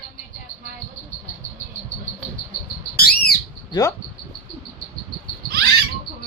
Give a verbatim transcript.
જો